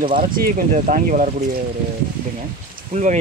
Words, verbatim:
இந்த வறட்சியை கொஞ்சம் தாங்கி வளரக்கூடிய ஒரு இதுங்க புல் வகை